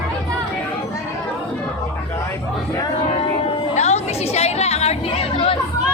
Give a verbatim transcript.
Daog si Shaira ang artist.